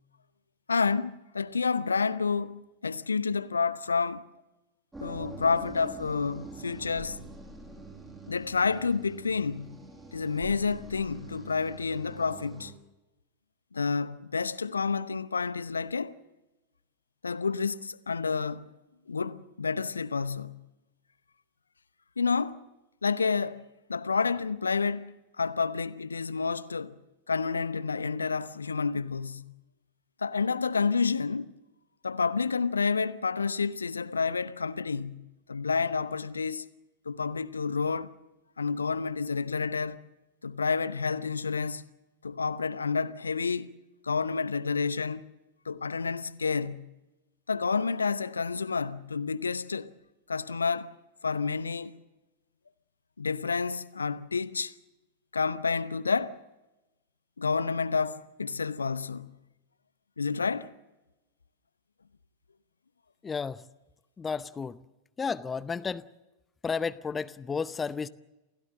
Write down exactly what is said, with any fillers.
And the key of trying to execute the plot from to profit of uh, futures, they try to between is a major thing to privacy and the profit. The best common thing point is like a the good risks and uh, good better sleep also. You know, like a the product in private or public, it is most convenient in the entire of human peoples. The end of the conclusion, the public and private partnerships is a private company. The blind opportunities to public to road and government is a regulator. The private health insurance to operate under heavy government regulation to attendance care. The government as a consumer to biggest customer for many difference or teach campaign to that government of itself also. Is it right? Yes, that's good. Yeah, government and private products both service